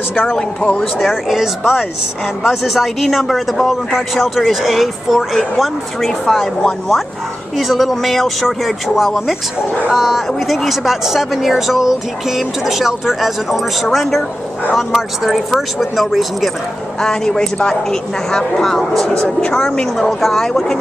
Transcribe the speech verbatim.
Darling pose, there is Buzz, and Buzz's I D number at the Baldwin Park shelter is A four eight one three five one one. He's a little male short-haired Chihuahua mix. Uh, we think he's about seven years old. He came to the shelter as an owner surrender on March thirty-first with no reason given, and he weighs about eight and a half pounds. He's a charming little guy. What can